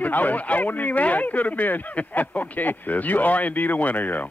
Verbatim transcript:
I, I wanted to, right? Yeah, it could have been. Okay. That's you right. Are indeed a winner, yo.